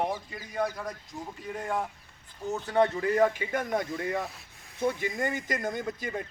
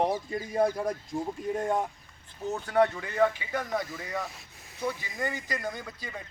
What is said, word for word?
ਬਹੁਤ ਜਿਹੜੀ ਆ ਸਾਡਾ ਯੁਵਕ ਜਿਹੜੇ ਆ ਸਪੋਰਟਸ ਨਾਲ ਜੁੜੇ ਆ, ਖੇਡਾਂ ਨਾਲ ਜੁੜੇ ਆ। ਸੋ ਜਿੰਨੇ ਵੀ ਇੱਥੇ ਨਵੇਂ ਬੱਚੇ ਬੈਠੇ